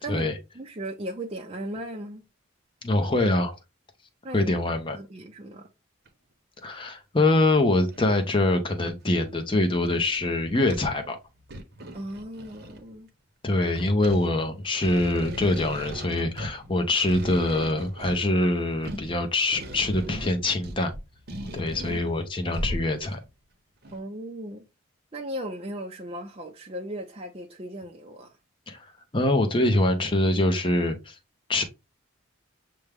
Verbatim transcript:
那你对，平时也会点外卖吗？我会啊，会那你点外卖。会点什么？呃，我在这儿可能点的最多的是粤菜吧。哦，对，因为我是浙江人，所以我吃的还是比较吃吃的偏清淡。对，所以我经常吃粤菜。哦，那你有没有什么好吃的粤菜可以推荐给我？呃，我最喜欢吃的就是